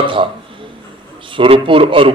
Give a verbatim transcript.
था सुरपुर और